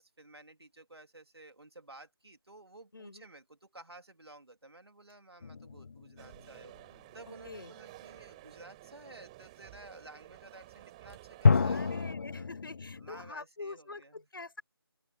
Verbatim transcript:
फिर मैंने टीचर को ऐसे-ऐसे उनसे बात की, तो वो हुँ, पूछे हुँ। मेरे को, "तू कहाँ से बिलॉन्ग करता है?" मैंने बोला, "मैम मैं तो गु गुजरात से आया हूँ।" तब ओके। उन्होंने बोला कि, "गुजरात से आया है? तो तेरा लैंग्वेज और एक्सेंट इतना अच्छा कैसे है?" अरे! तो मैम ऐसे आपको ही उस हो वक़्त गया। कैसा